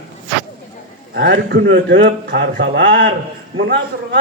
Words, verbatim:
Her gün ötüp karsalar, mına